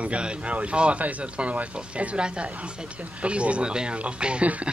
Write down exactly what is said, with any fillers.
Guy. Oh, I thought you said former life boat fan. That's what I thought he said too. But he's in the band.